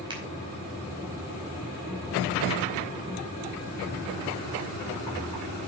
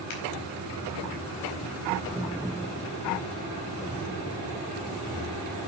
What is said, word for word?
(no speech)